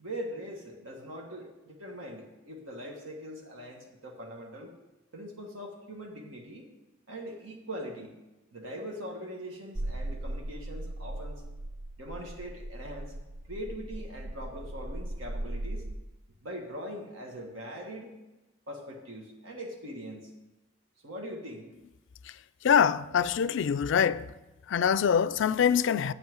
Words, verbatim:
where race does not determine if the life cycles aligns with the fundamental principles of human dignity and equality. The diverse organizations and communications often demonstrate enhanced creativity and problem solving capabilities by drawing as a varied perspectives and experience. So what do you think? Yeah, absolutely, you're right. And also, sometimes can